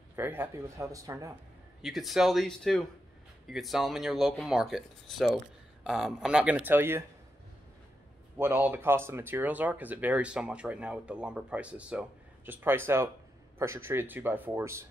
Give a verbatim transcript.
very happy with how this turned out. You could sell these too. You could sell them in your local market. So um, I'm not going to tell you what all the cost of materials are because it varies so much right now with the lumber prices. So just price out pressure treated two by fours